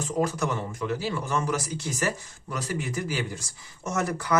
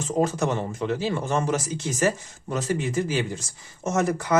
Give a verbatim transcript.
orta taban olmuş oluyor değil mi? O zaman burası iki ise burası birdir diyebiliriz. O halde K